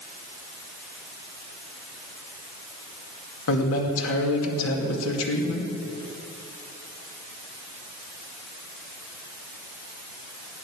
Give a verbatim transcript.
Are the men entirely content with their treatment?